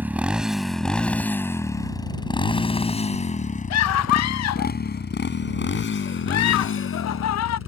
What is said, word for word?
(no speech)